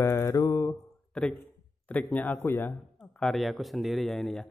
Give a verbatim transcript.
Baru trik triknya aku ya, karyaku sendiri ya ini ya.